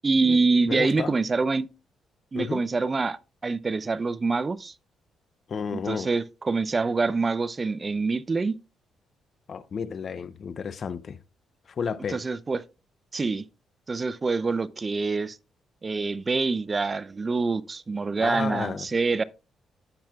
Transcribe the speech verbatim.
Y Me de ahí me gusta. comenzaron a, in- me Ujú. comenzaron a, a interesar los magos. Ujú. Entonces comencé a jugar magos en, en mid lane. Oh, mid lane, interesante. Full A P. Entonces, pues, sí. Entonces juego lo que es eh, Veigar, Lux, Morgana, Ah, Cera.